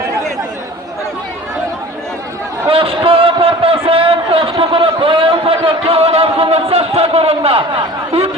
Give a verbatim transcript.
কষ্ট করতেছেন, কষ্ট করে বয়ান থেকে কেউ ওনার জন্য চেষ্টা করেন না।